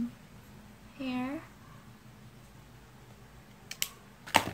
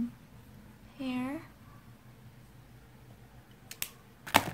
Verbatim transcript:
here.